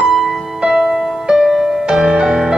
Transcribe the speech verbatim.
(no speech)